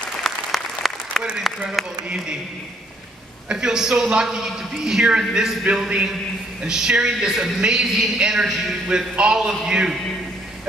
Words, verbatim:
What an incredible evening. I feel so lucky to be here in this building and sharing this amazing energy with all of you.